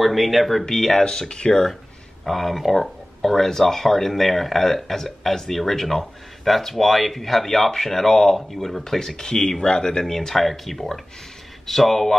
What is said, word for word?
may never be as secure um, or or as uh, hard in there as, as as the original. That's why if you have the option at all, you would replace a key rather than the entire keyboard. So. Uh,